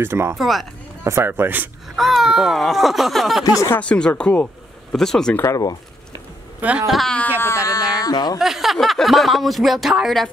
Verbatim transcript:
Used them off. For what? A fireplace. Aww. These costumes are cool, but this one's incredible. No, you can't put that in there. No? My mom was real tired after